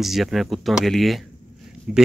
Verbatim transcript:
जितने कुत्तों के लिए